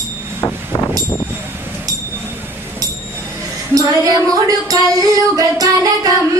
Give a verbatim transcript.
മരമോടു കല്ലുകൾ കനകം